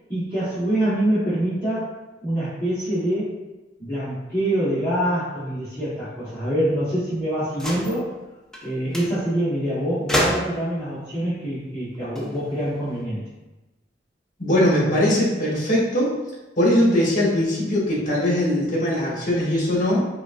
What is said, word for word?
y que a su vez a mí me permita una especie de blanqueo de gastos y de ciertas cosas. A ver, no sé si me va siguiendo, eh, esa sería mi idea. Vos vas a darme las opciones que, que, que a vos, vos creas conveniente. Bueno, me parece perfecto. Por eso te decía al principio que tal vez el tema de las acciones y eso no,